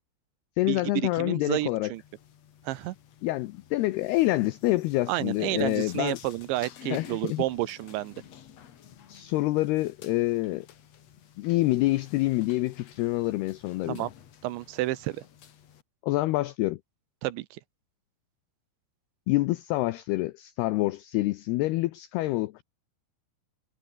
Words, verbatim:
Senin Bilgi zaten tamamen bir birikimim denek zayıf olarak. çünkü. Hı hı. Yani denek eğlencesine yapacağız Aynen, şimdi. Ee, eğlencesine ben yapalım. Gayet keyifli olur. Bomboşum ben de. soruları e, iyi mi değiştireyim mi diye bir fikrini alırım en sonunda bir. Tamam. Tamam. Seve seve. O zaman başlıyorum. Tabii ki. Yıldız Savaşları Star Wars serisinde Luke Skywalker